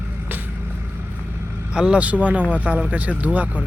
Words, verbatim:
আল্লাহ সুবহানাহু ওয়া তাআলার কাছে দোয়া করে।